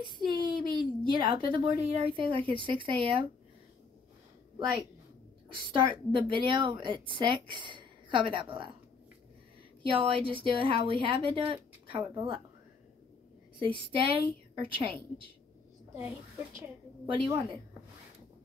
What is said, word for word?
see me get up in the morning and everything, like at six A M Like, start the video at six. Comment down below. Y'all like just do it how we have it done? Comment below. Say stay or change. Stay or change. What do you want to do?